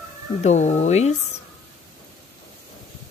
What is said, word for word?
dois,